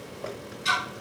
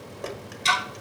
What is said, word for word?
(no speech)